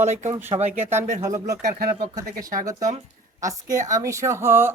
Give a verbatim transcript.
আসসালামু আলাইকুম, সবাইকে তানভীর হলো ব্লগ কারখানার পক্ষ থেকে স্বাগতম। আজকে আমি সহ